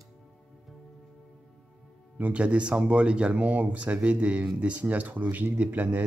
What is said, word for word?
Donc il y a des symboles également, vous savez, des, des signes astrologiques, des planètes.